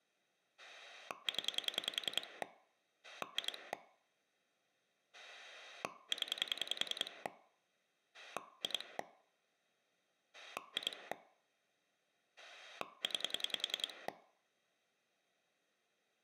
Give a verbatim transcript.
(no speech)